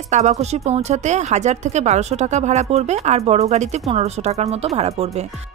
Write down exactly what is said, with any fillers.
তাবাকুশি পৌঁছাতে হাজার থেকে বারোশো টাকা ভাড়া পড়বে আর বড় গাড়িতে পনেরোশো টাকার মতো ভাড়া পড়বে।